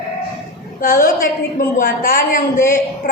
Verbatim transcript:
Lalu teknik pembuatan yang D